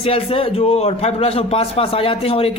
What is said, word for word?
cell से जो fibroblast पास पास आ जाते हैं और एक